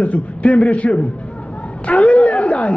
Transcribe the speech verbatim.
Pembre chebo. Amin len dai.